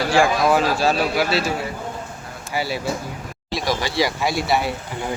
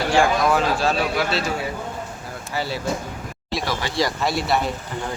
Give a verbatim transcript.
ભજીયા ખાવાનું ચાલુ કરી દીધું છે, ખાઈ લે ભજીયા. તો ભજીયા ખાઈ લીધા છે અને હવે